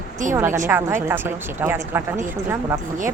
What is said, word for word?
অনেক স্বাদ হয়। তারপরে পেঁয়াজ বাটা দিয়ে দিলাম, দিয়ে